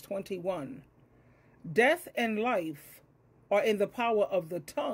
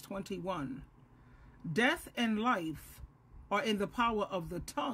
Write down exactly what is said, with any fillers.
twenty-one. Death and life are in the power of the tongue.